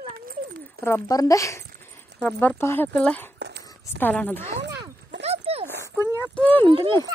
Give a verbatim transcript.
റബ്ബറിന്റെ റബ്ബർ പാലൊക്കെ ഉള്ള സ്ഥലമാണത്. കുഞ്ഞാപ്പൂ മിണ്ടല്ലേ.